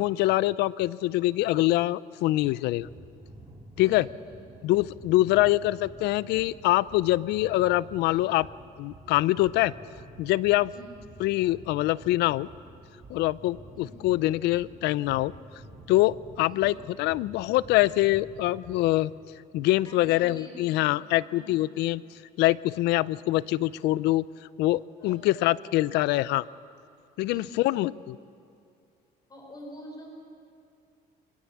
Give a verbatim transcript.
Phone चला रहे हो तो आप कैसे सोचोगे कि अगला फ़ोन नहीं यूज़ करेगा, ठीक है। दूस, दूसरा ये कर सकते हैं कि आप जब भी अगर आप मान लो आप काम भी तो होता है, जब भी आप फ्री मतलब फ्री ना हो और आपको उसको देने के लिए टाइम ना हो तो आप लाइक होता है ना बहुत ऐसे गेम्स वगैरह होती हैं, हाँ एक्टिविटी होती हैं, लाइक उसमें आप उसको बच्चे को छोड़ दो वो उनके साथ खेलता रहे, हाँ लेकिन फ़ोन मत दो।